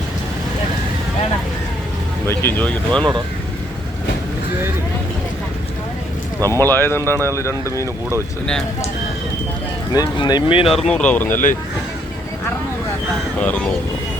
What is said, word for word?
വയ്ക്കും ചോദിക്കട്ടെ വേണോടാ. നമ്മളായതുകൊണ്ടാണ് അയാൾ രണ്ട് മീൻ കൂടെ വെച്ചത്. നെയ്മീൻ അറുന്നൂറ് രൂപ പറഞ്ഞല്ലേ? അറുന്നൂറ് രൂപ.